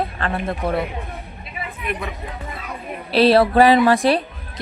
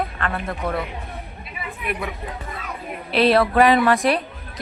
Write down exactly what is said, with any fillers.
আনন্দ করো। এই অগ্রহায়ণ মাসে